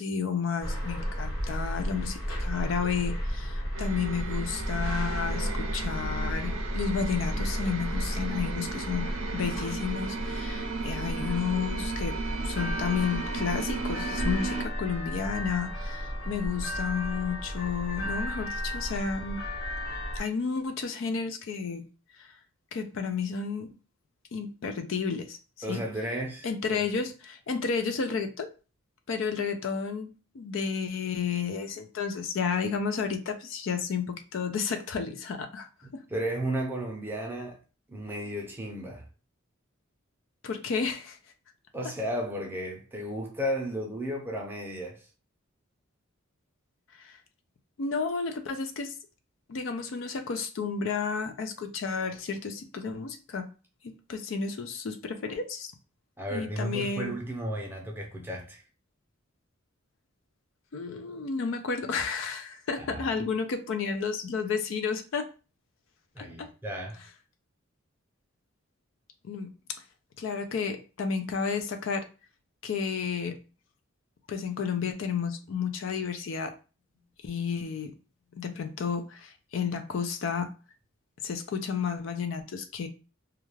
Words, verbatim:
idiomas, me encanta la música árabe, también me gusta escuchar los vallenatos, también me gustan, hay unos que son bellísimos, eh, hay unos que son también clásicos, es música colombiana, me gusta mucho, no, mejor dicho, o sea, hay muchos géneros que, que para mí son imperdibles, O sea, ¿sí? tú eres... Entre ellos, entre ellos el reggaetón, pero el reggaetón de ese entonces, ya digamos ahorita pues ya estoy un poquito desactualizada. Tú eres una colombiana medio chimba. ¿Por qué? O sea, porque te gusta lo tuyo, pero a medias. No, lo que pasa es que es, digamos, uno se acostumbra a escuchar ciertos tipos de música y pues tiene sus, sus preferencias. A ver, Y dime cuál fue el también, último vallenato que escuchaste. mm, no me acuerdo, Ah, alguno que ponían los, los vecinos. ahí, ya. Mm, Claro que también cabe destacar que pues en Colombia tenemos mucha diversidad y de pronto en la costa se escuchan más vallenatos que